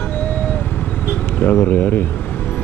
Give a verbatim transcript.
क्या कर रहे यार ये?